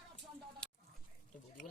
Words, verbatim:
Ito, buti wala.